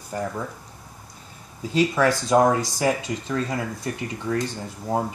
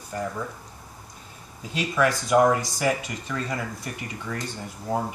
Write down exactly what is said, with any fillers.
fabric. The heat press is already set to three hundred fifty degrees and is warmed